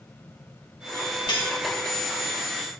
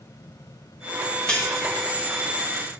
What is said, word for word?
(no speech)